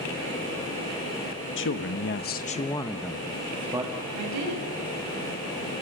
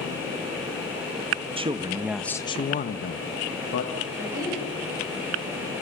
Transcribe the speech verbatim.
Children, yes, she wanted them, but